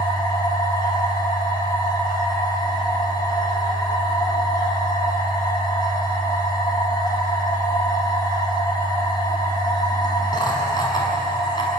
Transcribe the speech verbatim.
(no speech)